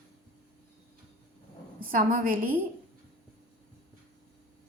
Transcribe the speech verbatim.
சமவெளி